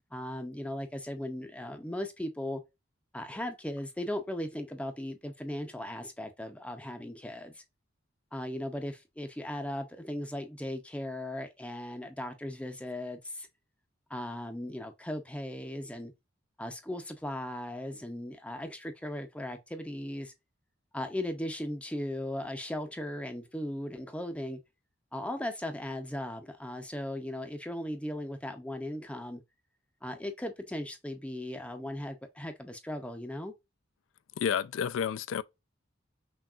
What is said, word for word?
Um, you know, like I said, when uh, most people uh, have kids, they don't really think about the the financial aspect of of having kids. Uh, you know, but if if you add up things like daycare and doctor's visits, um, you know, co-pays and uh, school supplies and uh, extracurricular activities, uh, in addition to uh, shelter and food and clothing, uh, all that stuff adds up. Uh, so, you know, if you're only dealing with that one income, uh, it could potentially be uh, one heck, heck of a struggle, you know? Yeah, I definitely understand.